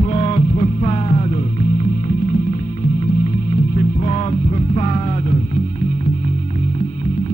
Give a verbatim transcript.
propres fades, tes propres fades.